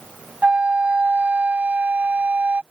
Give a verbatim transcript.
(no speech)